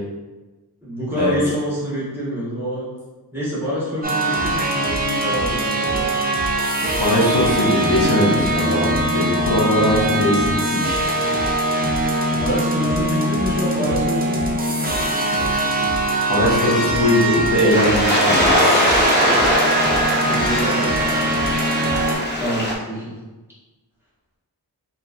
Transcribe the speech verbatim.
Bu kadar iyi Evet. olmasını beklemiyordum ama neyse bana sorduğun ilk film çok iyi değerli bence ya. Bana çok sevdik geçemedim ama benim oralar geçmişmiş. Araç sorusu bildin mi şu an başlıyorsun? Araç sorusu buydu ve eğlenmiştim. Tamam peki.